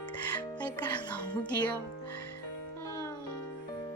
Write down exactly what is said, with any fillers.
발가락 너무 귀여워.